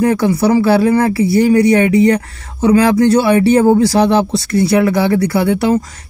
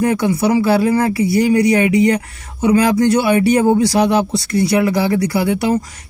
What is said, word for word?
आपने कंफर्म कर लेना कि यही मेरी आईडी है। और मैं अपनी जो आईडी है वो भी साथ आपको स्क्रीनशॉट लगा के दिखा देता हूँ